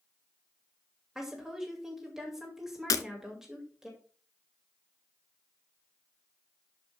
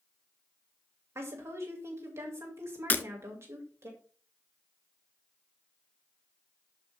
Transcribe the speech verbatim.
I suppose you think you've done something smart now, don't you? Get